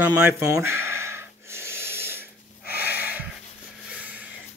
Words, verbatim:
on my phone.